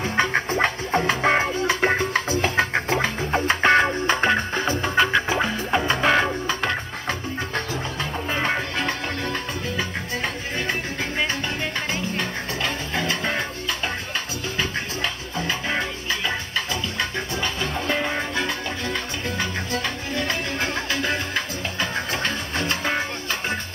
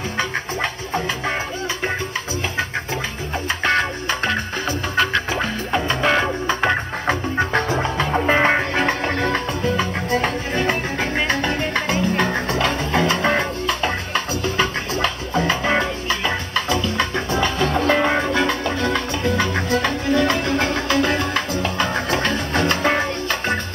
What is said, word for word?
(no speech)